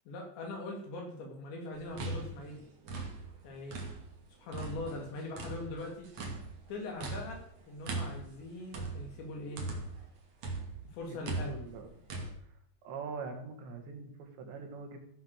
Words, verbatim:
لا انا قلت برضه طب هم ليه مش عايزين يعطلوا اسماعيلي؟ يعني سبحان الله، ده اسماعيلي بقى حبيبهم دلوقتي طلع بقى ان هم عايزين يسيبوا الايه؟ فرصه للاهلي. اه يعني هم كانوا عايزين فرصه للاهلي ان هو يجيب